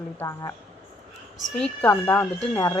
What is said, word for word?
சொல்லிட்டாங்க. Sweet corn தான் வந்துட்டு நிறைய